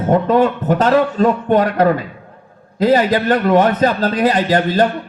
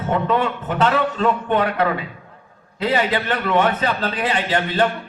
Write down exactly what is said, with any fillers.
photo ফটাৰক লগ পোৱাৰ কাৰণে সেই আইডিয়াবিলাক লোৱা হৈছে আপোনালোকে সেই আইডিয়াবিলাক